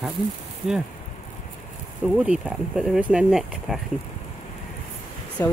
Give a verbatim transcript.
Pattern? Yeah. A woody pattern, but there isn't a neck pattern.